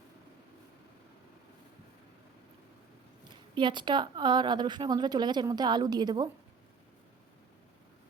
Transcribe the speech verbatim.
পেঁয়াজটা আর আদা রসুনের গন্ধটা চলে গেছে, এর মধ্যে আলু দিয়ে দেবো।